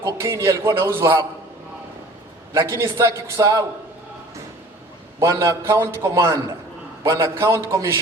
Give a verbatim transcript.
Cocaine yalikuwa nauzwa hapo. Lakini sitaki kusahau Bwana County Commander, Bwana County Commissioner